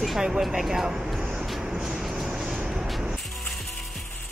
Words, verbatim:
She probably went back out.